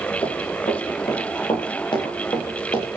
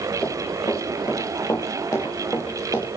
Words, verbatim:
(no speech)